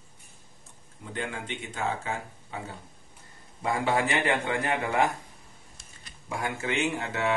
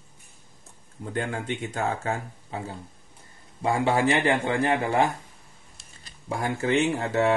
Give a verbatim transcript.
Kemudian nanti kita akan panggang. Bahan-bahannya diantaranya adalah bahan kering, ada